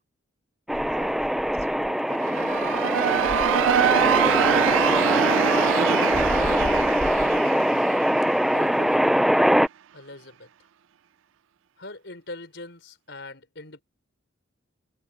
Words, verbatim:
Elizabeth. Her intelligence and independence